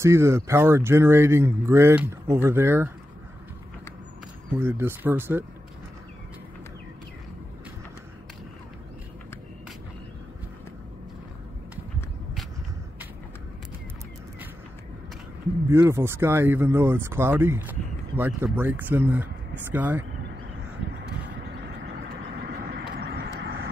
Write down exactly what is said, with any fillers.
See the power generating grid over there where they disperse it? Beautiful sky even though it's cloudy, like the breaks in the sky.